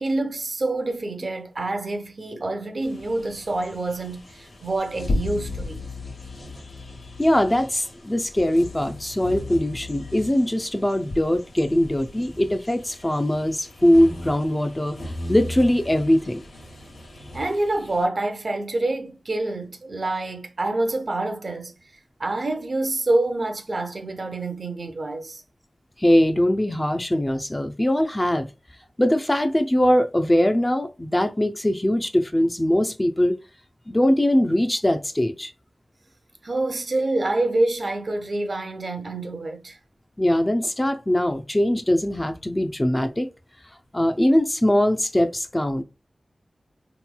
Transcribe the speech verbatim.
He looked so defeated, as if he already knew the soil wasn't what it used to be. Yeah, that's the scary part. Soil pollution isn't just about dirt getting dirty, it affects farmers, food, groundwater, literally everything. And you know what I felt today? Guilt. Like, I'm also part of this. I have used so much plastic without even thinking twice. Hey, don't be harsh on yourself. We all have. But the fact that you are aware now, that makes a huge difference. Most people don't even reach that stage. Oh, still, I wish I could rewind and undo it. Yeah, then start now. Change doesn't have to be dramatic. Uh, even small steps count.